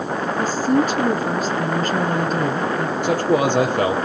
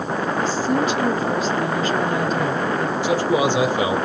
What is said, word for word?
This is a much more interesting, unusual idea. Such was, I felt,